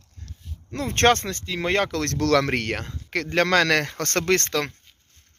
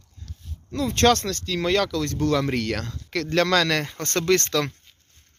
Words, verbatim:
Ну, в частності, моя колись була мрія. Для мене особисто